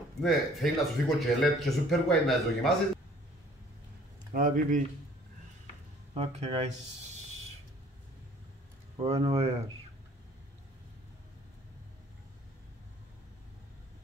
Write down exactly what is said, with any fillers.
Ναι, θέλει να σου φύγω τζελέτ και σούπερ γουάιν να δοκιμάσεις. Ah, Bibi. Okay, guys. Bueno, a ver.